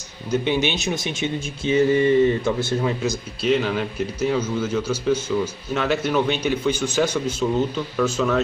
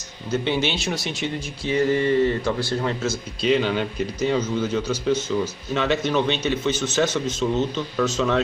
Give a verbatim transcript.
Independente no sentido de que ele talvez seja uma empresa pequena, né? Porque ele tem ajuda de outras pessoas. E na década de noventa ele foi sucesso absoluto. Personagem